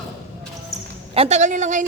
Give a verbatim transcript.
Ang tagal nila ngayon